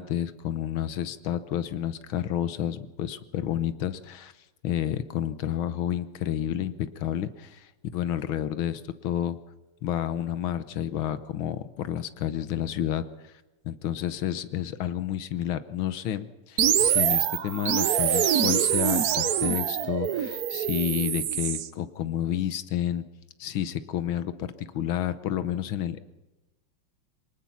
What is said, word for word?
con unas estatuas y unas carrozas pues súper bonitas, eh, con un trabajo increíble, impecable. Y bueno, alrededor de esto todo va a una marcha y va como por las calles de la ciudad. Entonces es, es algo muy similar. No sé si en este tema de las fallas cuál sea el contexto, si de qué o cómo visten, si se come algo particular, por lo menos en el